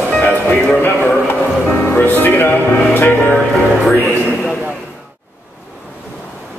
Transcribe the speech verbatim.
As we remember Christina Taylor Green.